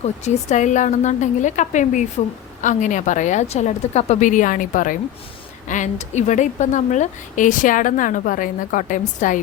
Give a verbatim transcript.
കൊച്ചി സ്റ്റൈലിലാണെന്നുണ്ടെങ്കിൽ കപ്പയും ബീഫും അങ്ങനെയാണ് പറയുക, ചിലയിടത്ത് കപ്പ ബിരിയാണി പറയും. ആൻഡ് ഇവിടെ ഇപ്പം നമ്മൾ ഏഷ്യാടെന്നാണ് പറയുന്നത് കോട്ടയം സ്റ്റൈൽ.